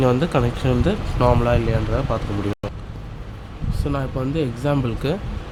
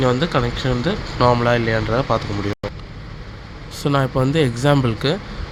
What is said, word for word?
இங்கே வந்து கனெக்ஷன் வந்து நார்மலாக இல்லையான்றதை பார்த்துக்க முடியும். ஸோ நான் இப்போ வந்து எக்ஸாம்பிளுக்கு